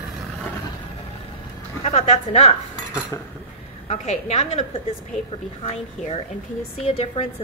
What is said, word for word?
How about that's enough? Okay, now I'm going to put this paper behind here, and can you see a difference